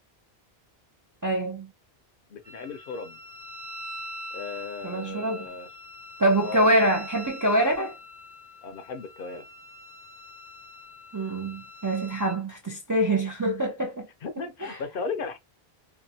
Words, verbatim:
ايوه. بتتعمل شرب. كمان شرب. اه. طب اه. والكوارع، تحب الكوارع؟ أنا بحب الكوارع. امم هي تتحب، تستاهل. بس اقول لك على